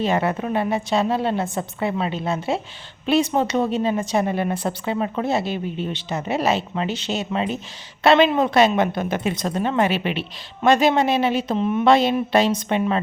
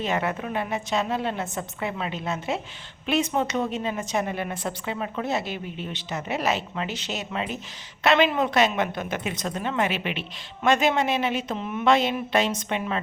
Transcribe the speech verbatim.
ಯಾರಾದರೂ ನನ್ನ ಚಾನಲನ್ನು ಸಬ್ಸ್ಕ್ರೈಬ್ ಮಾಡಿಲ್ಲ ಅಂದರೆ ಪ್ಲೀಸ್ ಮೊದಲು ಹೋಗಿ ನನ್ನ ಚಾನಲನ್ನು ಸಬ್ಸ್ಕ್ರೈಬ್ ಮಾಡ್ಕೊಳ್ಳಿ. ಹಾಗೆ ವಿಡಿಯೋ ಇಷ್ಟ ಆದರೆ ಲೈಕ್ ಮಾಡಿ, ಶೇರ್ ಮಾಡಿ, ಕಮೆಂಟ್ ಮೂಲಕ ಹೆಂಗೆ ಬಂತು ಅಂತ ತಿಳಿಸೋದನ್ನು ಮರಿಬೇಡಿ. ಮದುವೆ ಮನೆಯಲ್ಲಿ ತುಂಬ ಏನು ಟೈಮ್ ಸ್ಪೆಂಡ್ ಮಾಡಿ